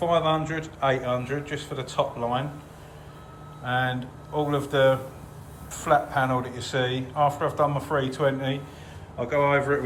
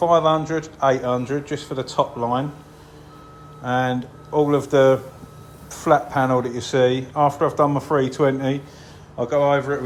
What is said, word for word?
five hundred, eight hundred just for the top line, and all of the flat panel that you see. After I've done my three twenty, I'll go over it